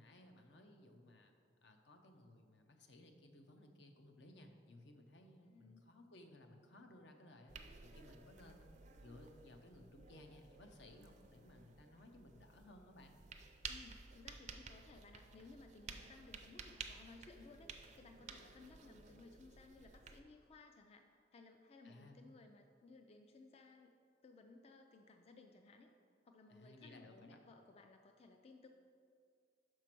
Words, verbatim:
nãy bạn nói ví dụ mà, ờ, có cái người mà bác sĩ này kia tư vấn này kia cũng hợp lý nha. Nhiều khi mình thấy mình khó khuyên hay là mình khó đưa ra cái lời á, nhiều khi mình có nên dựa vào cái người trung gian nha, như bác sĩ hông, để mà người ta nói với mình đỡ hơn á bạn. Ừm, thực ra thì cũng có thể bạn ạ. Nếu như mà tình huống đang được trong lúc mà khó nói chuyện luôn ấy, thì bạn có thể là cân nhắc nhờ một người trung gian như là bác sĩ nhi khoa chẳng hạn, hay là hay là một À, cái người mà như là đến chuyên gia tư vấn, ơ, tình cảm gia đình chẳng hạn ấy, hoặc là một à, người vậy là thân ở được bố rồi đó. mẹ vợ của bạn là có thể là tin tưởng